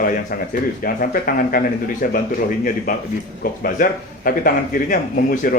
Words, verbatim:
yang sangat serius. Jangan sampai tangan kanan Indonesia bantu Rohingya di, di Cox's Bazar, tapi tangan kirinya mengusir